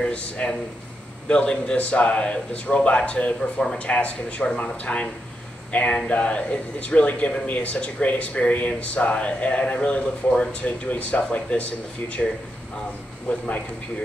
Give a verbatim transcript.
and building this uh, this robot to perform a task in a short amount of time, and uh, it, it's really given me such a great experience, uh, and I really look forward to doing stuff like this in the future um, with my computer.